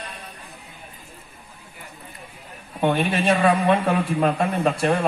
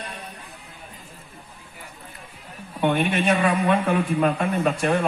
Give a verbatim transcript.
Oh, ini kayaknya ramuan kalau dimakan nembak cewek.